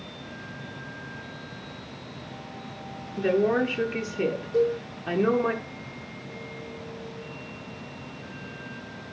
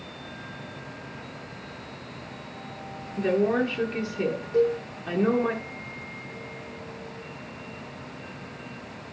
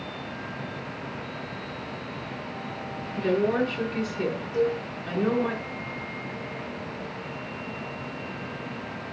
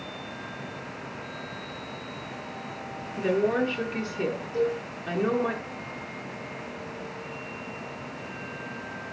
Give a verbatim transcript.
Then Warren shook his head. I know my...